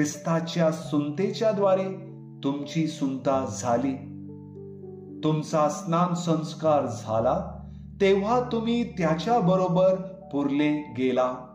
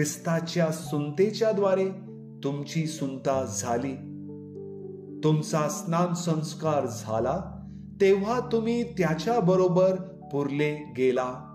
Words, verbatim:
ख्रिस्ताच्या सुनतेच्या द्वारे तुमची सुनता झाली. तुमचा स्नान संस्कार झाला तेव्हा तुम्ही त्याच्या बरोबर पुरले गेला.